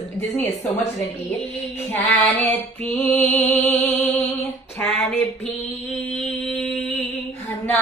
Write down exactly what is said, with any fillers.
Disney is so much of an E. Can it be? Can it be? I'm not